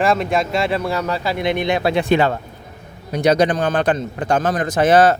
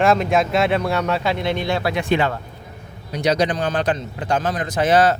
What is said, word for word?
Menjaga dan mengamalkan nilai-nilai Pancasila, Pak. Menjaga dan mengamalkan. Pertama, menurut saya